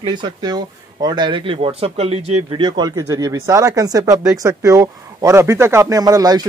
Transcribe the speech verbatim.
ले सकते हो और डायरेक्टली व्हाट्सअप कर लीजिए, वीडियो कॉल के जरिए भी सारा कंसेप्ट आप देख सकते हो। और अभी तक आपने हमारा लाइव